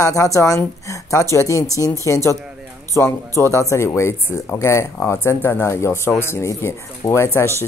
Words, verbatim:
啊，他装，他决定今天就装做到这里为止 ，OK， 哦，真的呢有收心了一点，不会再失